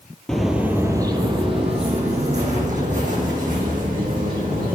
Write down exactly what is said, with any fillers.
(no speech)